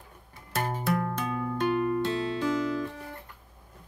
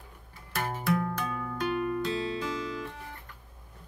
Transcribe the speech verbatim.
(no speech)